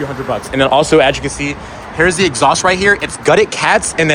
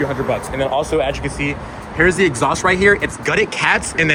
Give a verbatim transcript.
two hundred bucks. And then also, as you can see, here's the exhaust right here. It's gutted cats, and then